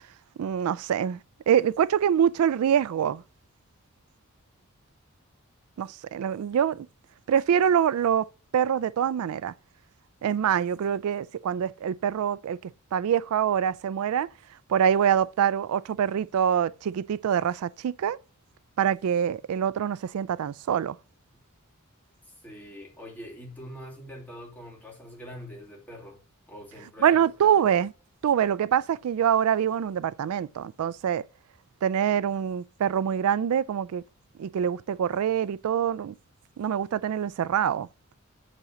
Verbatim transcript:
No sé. Eh, encuentro que es mucho el riesgo. No sé. lo- Yo prefiero lo- los perros de todas maneras. Es más, yo creo que si- cuando est- el perro, el que está viejo ahora, se muera, por ahí voy a adoptar otro perrito chiquitito de raza chica para que el otro no se sienta tan solo. Sí, oye, ¿y tú no has intentado con razas grandes de perro? ¿O siempre Bueno, tuve, prefieres? tuve. Lo que pasa es que yo ahora vivo en un departamento, entonces tener un perro muy grande como que y que le guste correr y todo, no, no me gusta tenerlo encerrado.